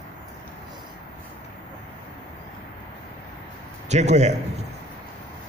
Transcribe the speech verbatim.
Dziękuję.